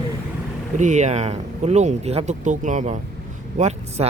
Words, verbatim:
พอดีอ่าคุณลุงที่ขับตุกๆเนาะบอกวัดสา